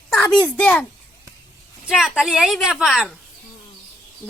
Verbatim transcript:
তাবিজ দেন। আচ্ছা তাহলে এই ব্যাপার।